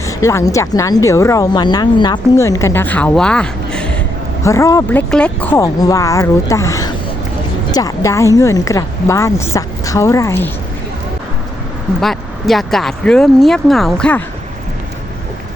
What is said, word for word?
หลังจากนั้นเดี๋ยวเรามานั่งนับเงินกันนะคะว่ารอบเล็กๆของวารุตาจะได้เงินกลับบ้านสักเท่าไหร่บรรยากาศเริ่มเงียบเหงาค่ะ